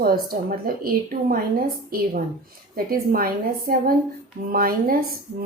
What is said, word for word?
first term मतलब ए to minus A one that is minus seven minus